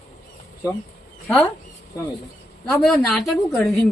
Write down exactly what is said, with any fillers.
શું હા શું એટલે આ બધા નાટક કર્યું